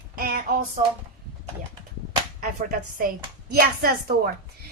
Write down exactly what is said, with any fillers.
And also, yeah, I forgot to say, the access door.